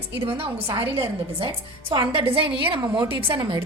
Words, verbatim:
இது வந்து அவங்க சாரியில இருந்த டிசைன்ஸ். ஸோ அந்த டிசைனையே நம்ம மோட்டிவ்ஸா நம்ம